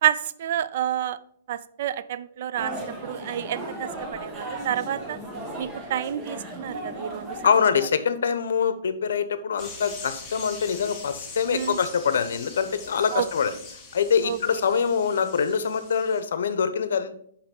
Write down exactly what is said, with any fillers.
First ఆహ్, first అటెంప్ట్‌లో రాసినప్పుడు ఆహ్, ఎంత కష్టపడేవారు? తర్వాత మీకు టైం తీసుకున్నారు కదా! ఈ రెండు అవునండి. సంవత్సరాలు. సెకండ్ టైము ప్రిపేర్ అయ్యేటప్పుడు అంత కష్టం అంటే నిజంగా ఫస్ట్ టైమే ఎక్కువ హ్మ్. కష్టపడ్డాను. ఎందుకంటే చాలా ఓకే. కష్టపడాను. అయితే ఇక్కడ ఓకే. సమయము నాకు రెండు సంవత్సరాలు సమయం దొరికింది కదా!